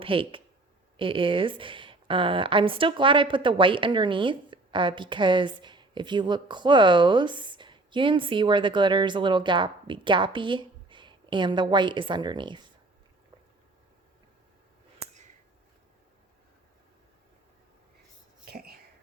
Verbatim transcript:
opaque it is. Uh, I'm still glad I put the white underneath uh, because if you look close, you can see where the glitter is a little gap, gappy and the white is underneath. Okay,